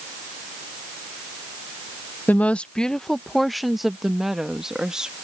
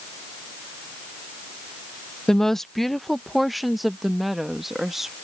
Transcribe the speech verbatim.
The most beautiful portions of the meadows are